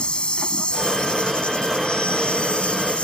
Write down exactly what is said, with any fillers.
(no speech)